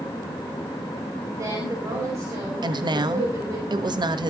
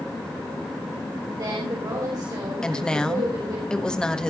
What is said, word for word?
And now, it was not his